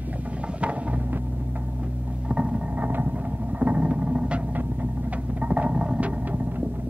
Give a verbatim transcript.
(no speech)